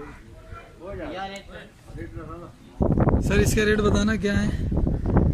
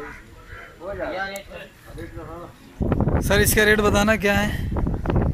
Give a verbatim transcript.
Sir इसका rate बताना क्या है?